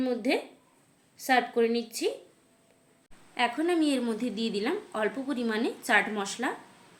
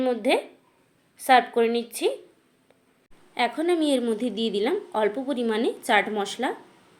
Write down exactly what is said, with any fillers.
মধ্যে সার্ভ করে নিচ্ছি। এখন আমি এর মধ্যে দিয়ে দিলাম অল্প পরিমাণে চাট মশলা।